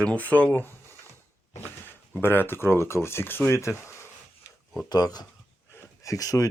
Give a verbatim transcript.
Примусово берете кролика, фіксуєте, отак, фіксуєте.